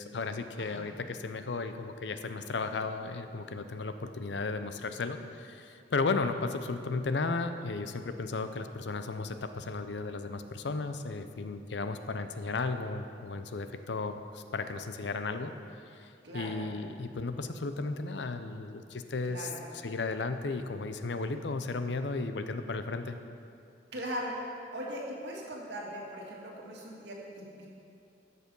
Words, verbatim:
Ahora sí que ahorita que estoy mejor y como que ya estoy más trabajado, eh, como que no tengo la oportunidad de demostrárselo. Pero bueno, no pasa absolutamente nada. Eh, yo siempre he pensado que las personas somos etapas en la vida de las demás personas. Eh, en fin, llegamos para enseñar algo o en su defecto pues, para que nos enseñaran algo. Claro, Y, y, pues no pasa absolutamente nada. El chiste es claro. seguir adelante y como dice mi abuelito, cero miedo y volteando para el frente. Claro. Oye, ¿y puedes contarme, por ejemplo, cómo es un día típico